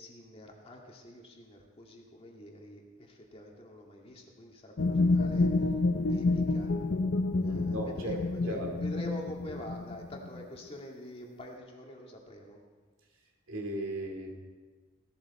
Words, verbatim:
Sinner, anche se io Sinner così come ieri effettivamente non l'ho mai visto, quindi sarà una finale epica. Eh, no, vedremo, vedremo, vedremo come va, dai, tanto è questione di un paio di giorni, lo sapremo. E